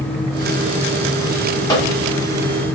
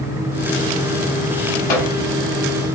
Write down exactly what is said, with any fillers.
(no speech)